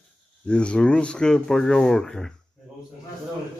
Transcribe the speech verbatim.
Есть русская поговорка.